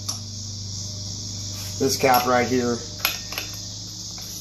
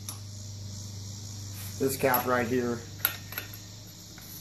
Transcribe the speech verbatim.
This cap right here